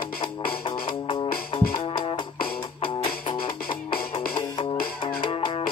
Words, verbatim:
(no speech)